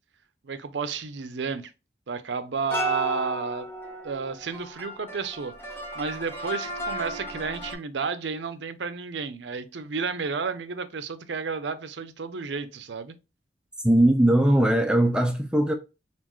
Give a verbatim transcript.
Como é que eu posso te dizer? Tu acaba uh, sendo frio com a pessoa. Mas depois que tu começa a criar intimidade, aí não tem pra ninguém. Aí tu vira a melhor amiga da pessoa, tu quer agradar a pessoa de todo jeito, sabe? Sim, não, é, eu acho que foi o que